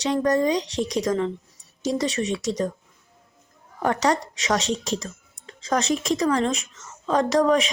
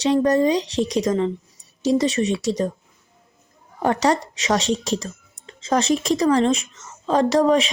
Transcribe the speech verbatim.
চ্যাং বাদুয়ে শিক্ষিত নন, কিন্তু সুশিক্ষিত, অর্থাৎ স্বশিক্ষিত। স্বশিক্ষিত মানুষ অধ্যবসায়